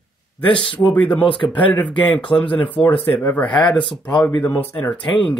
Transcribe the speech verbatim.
This will be the most competitive game Clemson and Florida State have ever had. This will probably be the most entertaining